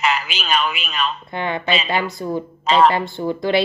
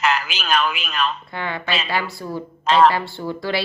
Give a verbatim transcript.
ค่ะวิ่งเอาวิ่งเอาค่ะไปตามสูตรไปตามสูตรตัวใด